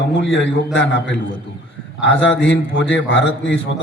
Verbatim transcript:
અમૂલ્ય યોગદાન આપેલું હતું. આઝાદ હિન્દ ફોજે ભારતની સ્વતંત્ર